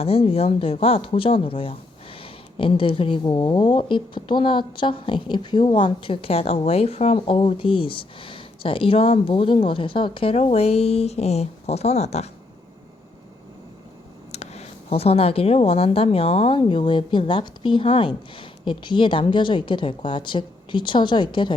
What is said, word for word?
많은 위험들과 도전으로요. and 그리고 if 또 나왔죠? if you want to get away from all these. 자, 이러한 모든 것에서 get away, 예, 벗어나다. 벗어나기를 원한다면 you will be left behind. 예, 뒤에 남겨져 있게 될 거야. 즉 뒤처져 있게 될